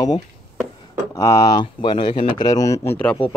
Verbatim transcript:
Uh, bueno, déjenme traer un, un trapo